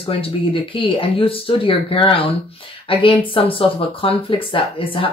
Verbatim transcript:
going to be the key, and you stood your ground against some sort of a conflict that is happening